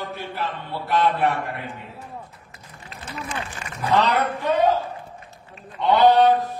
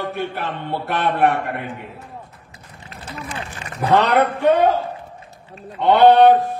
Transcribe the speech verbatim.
का मुकाबला करेंगे। भारत को और